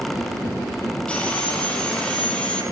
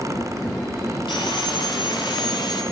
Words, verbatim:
(no speech)